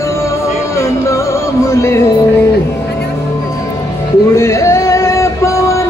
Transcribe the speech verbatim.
नाम ले उड़े